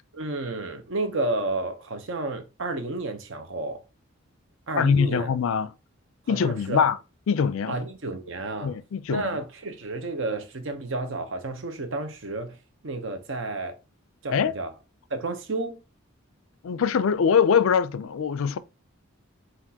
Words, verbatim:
嗯，那个好像二零年前后，二二零年前后零年吗？一九好像是年吧，一九年啊，哦，一九年啊，对，一九年。那确实这个时间比较早，好像说是当时那个在叫什么哎，叫在装修。嗯不是不是，我也我也不知道是怎么，我就说。